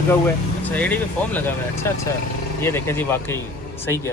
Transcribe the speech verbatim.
लगा हुआ है। अच्छा एडी में फॉर्म लगा हुआ है। अच्छा अच्छा ये देखें जी वाकई सही है।